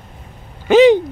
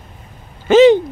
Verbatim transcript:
Hey!